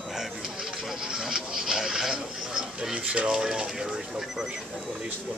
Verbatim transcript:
What have you, but no, I haven't had it. And you said all along there is no pressure. When these, when